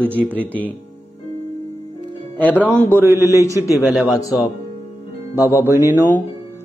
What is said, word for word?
तुजी प्रिती एब्रांक बरयलेली चिटी वेले वाचप. बाबा भयणीनो,